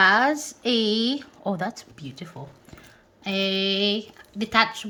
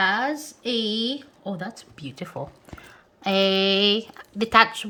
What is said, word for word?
has a, oh, that's beautiful, a detachable